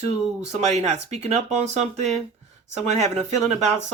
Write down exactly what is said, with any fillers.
to somebody not speaking up on something, someone having a feeling about